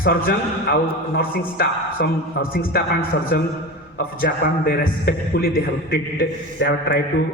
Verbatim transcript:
surgeon our nursing staff, some nursing staff and surgeon of Japan, they respectfully they have treated, they have tried to